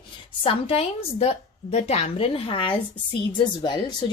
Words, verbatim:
Sometimes the, the tamarind has seeds as well. So